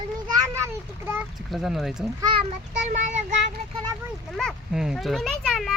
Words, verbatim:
तिकडे जाणार आहे तू? हा, मग तर माझं गागड खराब होईल ना, मग मी नाही जाणार.